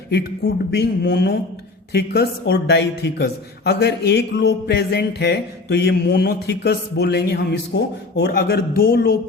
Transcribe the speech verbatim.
It could be monothecous और डाइथिकस। अगर एक लोब प्रेजेंट है तो ये मोनोथिकस बोलेंगे हम इसको, और अगर दो लोब